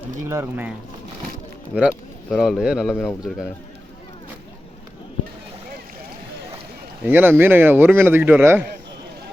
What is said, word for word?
அஞ்சு கிலோ இருக்குமே. விரால் பரவாயில்லையே, நல்ல மீனாக பிடிச்சிருக்காங்க. எங்கண்ணா மீன் ஒரு மீனை தூக்கிட்டு வர?